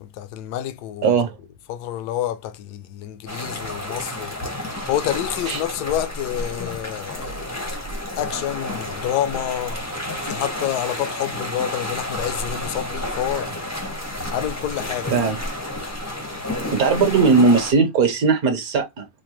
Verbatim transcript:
بتاعت الملك، اه. والفترة اللي هو بتاعت الإنجليز ومصر. هو تاريخي وفي نفس الوقت آه، أكشن دراما، في حتى علاقات حب اللي هو كان بين أحمد عز وهند صبري، فهو عامل كل حاجة. فعلا. انت عارف برضو من الممثلين الكويسين احمد السقا.